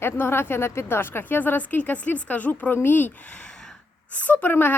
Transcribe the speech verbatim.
етнографія на піддашках. Я зараз кілька слів скажу про мій супер-мега